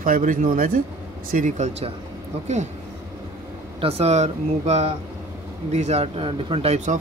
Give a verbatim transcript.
fiber is known as sericulture. Okay, Tussar, Muga, these are uh, different types of